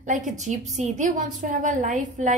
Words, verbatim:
like a gypsy. They wants to have a life like